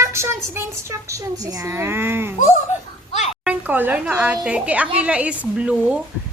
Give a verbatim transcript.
Instructions, the instructions is here. Oh! Ang color no ate, kay Akila is blue,